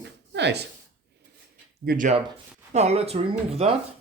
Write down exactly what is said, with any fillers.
Nice. Good job. Now let's remove that.